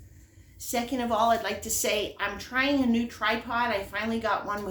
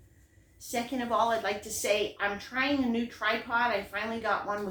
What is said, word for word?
Second of all, I'd like to say I'm trying a new tripod. I finally got one with